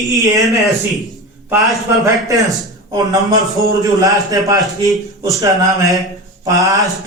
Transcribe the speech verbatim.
E N S E, past perfect tense. और number four जो last है past की, उसका नाम है पास्ट